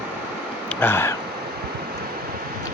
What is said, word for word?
Ah.